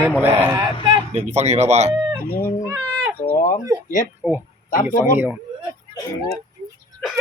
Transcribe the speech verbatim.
หมดแล้วเดี๋ยวฟังนี่แล้วว่าหนึ่งสองเจ็ดโอ้ตามตัวนี้